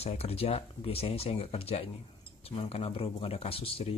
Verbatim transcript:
saya kerja, biasanya saya nggak kerja ini, cuman karena berhubung ada kasus jadi